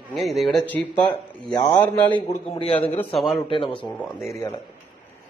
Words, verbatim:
இதை விட சீப்பா யாருனாலையும் கொடுக்க முடியாதுங்கிற சவால் விட்டே நம்ம சொல்றோம் அந்த ஏரியால.